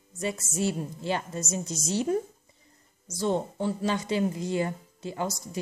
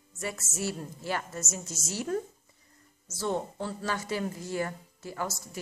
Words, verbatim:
sechs, sieben. Ja, das sind die sieben. So, und nachdem wir die, Aus die